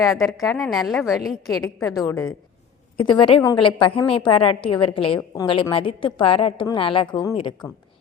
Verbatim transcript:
அதற்கான நல்ல வழி கிடைப்பதோடு இதுவரை உங்களை பகைமை பாராட்டியவர்களே உங்களை மதித்து பாராட்டும் நாளாகவும் இருக்கும்.